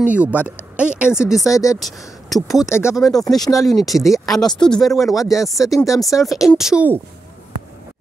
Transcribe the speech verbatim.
you, but A N C decided to put a government of national unity. They understood very well what they are setting themselves into.